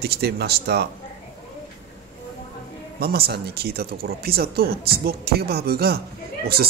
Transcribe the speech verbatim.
できてみました。ママさんに聞いたところ、ピザとツボケバブがおすすめ